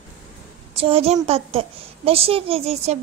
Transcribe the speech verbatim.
ചോദ്യം പത്ത്. ബഷീർ രചിച്ച